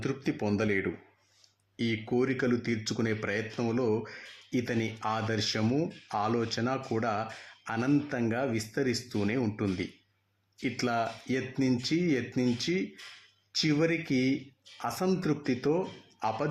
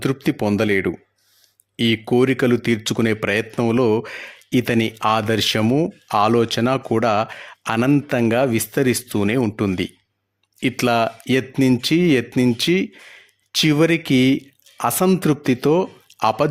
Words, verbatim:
తృప్తి పొందలేడు. ఈ కోరికలు తీర్చుకునే ప్రయత్నంలో ఇతని ఆదర్శము, ఆలోచన కూడా అనంతంగా విస్తరిస్తూనే ఉంటుంది. ఇట్లా యత్నించి యత్నించి చివరికి అసంతృప్తితో అప